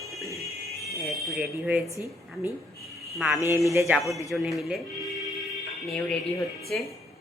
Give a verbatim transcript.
একটু রেডি হয়েছি আমি, মা মেয়ে মিলে যাবো দুজনে মিলে। মেয়েও রেডি হচ্ছে।